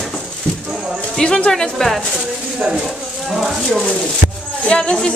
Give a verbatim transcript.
These ones aren't as bad. Yeah, this is